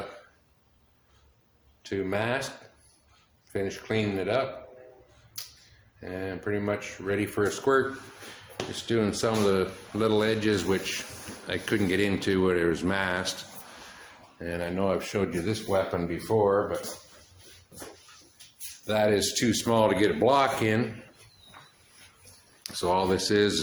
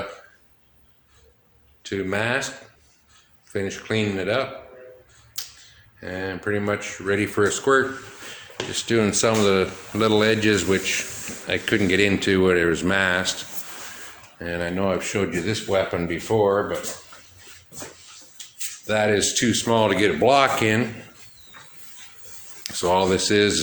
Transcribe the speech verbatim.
to mask, finish cleaning it up, and pretty much ready for a squirt. Just doing some of the little edges which I couldn't get into where it was masked. And I know I've showed you this weapon before, but that is too small to get a block in. So all this is